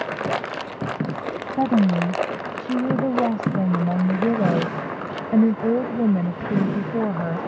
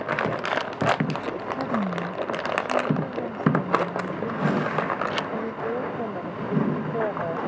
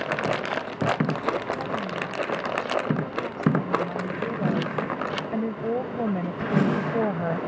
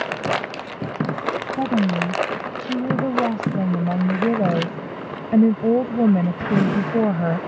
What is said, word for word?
Suddenly she heard a rustling among the willows, and an old woman appeared before her,